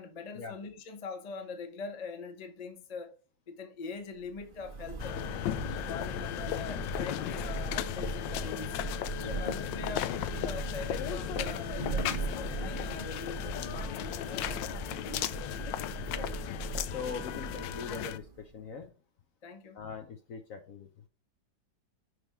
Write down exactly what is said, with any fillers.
better Yeah. solutions also on the regular uh, energy drinks uh, with an age limit of health uh, warning and uh, correctly uh, advising the rules. The first priority to uh, stay responsible and health risks uh, high and reduce the participation of activities. So we can conclude our discussion here. Thank you. And it's great chatting with you.